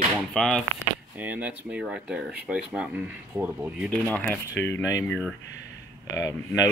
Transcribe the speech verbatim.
one five, and that's me right there, Space Mountain Portable. You do not have to name your um, node